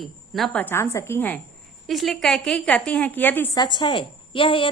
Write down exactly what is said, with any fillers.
न पहचान सकी हैं। इसलिए कैकेयी कहती हैं कि यदि सच है यह